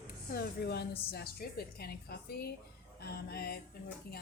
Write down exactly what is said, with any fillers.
Hello everyone, this is Astrid with Canning Coffee. Um, I've been working on